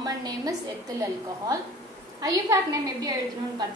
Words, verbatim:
common name is ethyl alcohol. I U P A C name எப்படி எழுதணும்னு